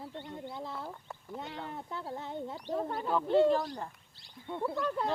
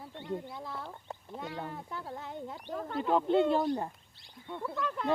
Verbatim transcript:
घालाव टोपलीत घेऊन जा.